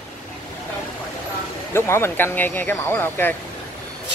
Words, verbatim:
Lúc mỗi mình canh ngay ngay cái mẫu là ok.